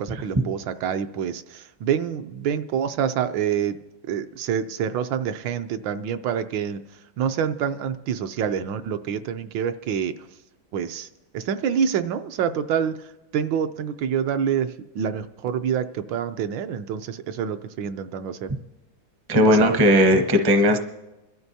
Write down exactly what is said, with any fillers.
cosas que los puedo sacar y pues ven, ven cosas, a- eh, eh, se, se rozan de gente también para que no sean tan antisociales, ¿no? Lo que yo también quiero es que pues estén felices, ¿no? O sea, total, tengo, tengo que yo darles la mejor vida que puedan tener, entonces eso es lo que estoy intentando hacer. Qué bueno que, que tengas